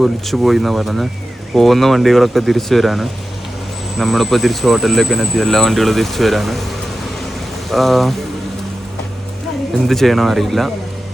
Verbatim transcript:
ഒലിച്ചു പോയി എന്ന് പറഞ്ഞ് പോകുന്ന വണ്ടികളൊക്കെ തിരിച്ചു വരാണ്. നമ്മളിപ്പോൾ തിരിച്ച് ഹോട്ടലിലേക്ക് തന്നെ എത്തി. എല്ലാ വണ്ടികളും തിരിച്ചു വരാണ്. എന്ത് ചെയ്യണമെന്ന് അറിയില്ല.